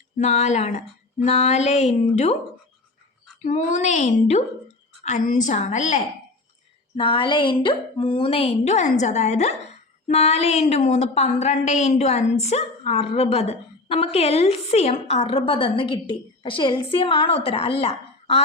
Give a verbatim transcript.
നാലാണ്. നാല് ഇൻറ്റു മൂന്ന് ഇൻറ്റു അഞ്ചാണല്ലേ. നാല് ഇൻറ്റു മൂന്ന് ഇൻറ്റു അഞ്ച്, അതായത് നാല് ഇൻറ്റു മൂന്ന് പന്ത്രണ്ട് ഇൻറ്റു അഞ്ച് അറുപത്. നമുക്ക് എൽ സി എം അറുപതെന്ന് കിട്ടി. പക്ഷെ എൽ സി എം ആണോ ഉത്തരം? അല്ല.